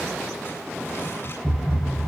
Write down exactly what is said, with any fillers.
(no speech)